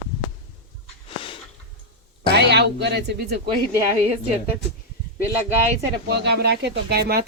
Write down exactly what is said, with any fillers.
ગાય આવું કરે છે, બીજું કોઈ નહીં આવી હશે. પેલા ગાય છે ને પગ આમ રાખે તો ગાય માથું